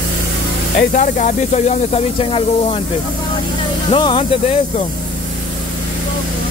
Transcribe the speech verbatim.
Ey, Zarca, ¿has visto ayudando a esta bicha en algo vos antes? No, antes de esto.